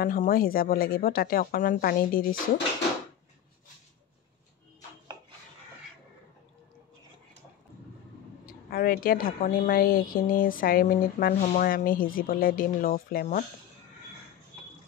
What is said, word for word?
সময় সিজাব লাগিব তাতে অকণমান পানী দি দিছো আৰু এতিয়া ঢাকনি মাৰি এখিনি চাৰি মিনিট মান সময় আমি সিজিবলৈ দিম লো ফ্লেমত